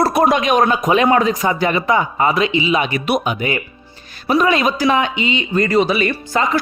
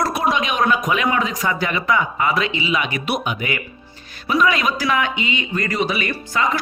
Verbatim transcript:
ಹುಡ್ಕೊಂಡೋಗಿ ಅವರನ್ನು ಕೊಲೆ ಮಾಡೋದಕ್ಕೆ ಸಾಧ್ಯ ಆಗುತ್ತಾ? ಆದರೆ ಇಲ್ಲಾಗಿದ್ದು ಅದೇ. ಒಂದು ವೇಳೆ ಇವತ್ತಿನ ಈ ವಿಡಿಯೋದಲ್ಲಿ ಸಾಕಷ್ಟು